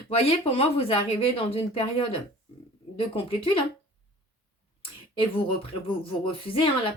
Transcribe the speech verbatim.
Vous voyez, pour moi, vous arrivez dans une période de complétude, hein, et vous, vous, vous refusez hein, la